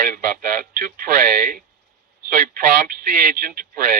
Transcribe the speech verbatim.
about that, to pray. So he prompts the agent to pray.